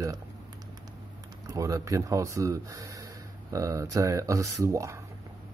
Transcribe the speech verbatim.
的，我的偏好是呃在二十四瓦。